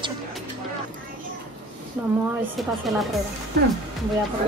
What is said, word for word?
Vamos a ver si pasé la prueba. Voy a probar.